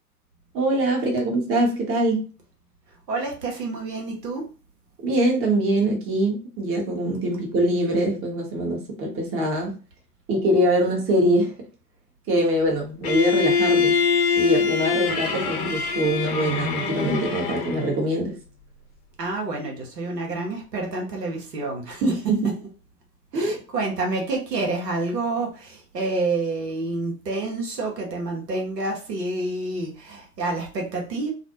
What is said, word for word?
Hola África, ¿cómo estás? ¿Qué tal? Hola Steffi, muy bien. ¿Y tú? Bien, también aquí, ya con un tiempito libre, después de una semana súper pesada, y quería ver una serie que me, bueno, me ayude a relajarme y a quemar etapas, y busco una buena últimamente como para que me recomiendes. Ah, bueno, yo soy una gran experta en televisión. Cuéntame, ¿qué quieres? ¿Algo eh, intenso que te mantenga así a la expectativa?